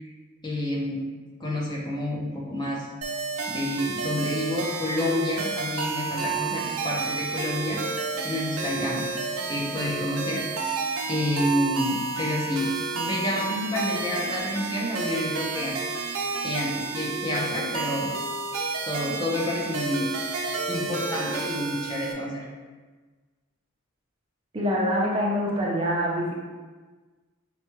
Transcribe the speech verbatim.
em, conocer como un poco más de donde vivo, Colombia. A mí me falta conocer partes de Colombia que me gustaría eh, poder conocer. Em, pero sí, me llama principalmente la la atención la Unión Europea, eh, antes que, que Asia, pero todo, todo me parece muy importante y muy chévere de conocer. Y la verdad a mí también me gustaría